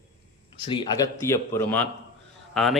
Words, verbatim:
ஸ்ரீ அகத்திய பெருமான் ஆனை